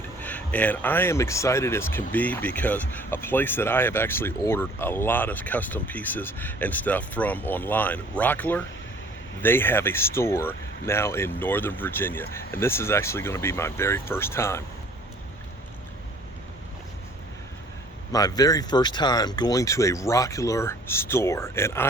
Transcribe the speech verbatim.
And I am excited as can be because a place that I have actually ordered a lot of custom pieces and stuff from online, Rockler, they have a store now in Northern Virginia. And this is actually going to be my very first time. My very first time going to a Rockler store. And I